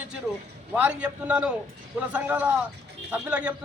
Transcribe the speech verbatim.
వారికి చెప్తున్నాను, కుల సంఘాల సభ్యులకు చెప్తున్నాను.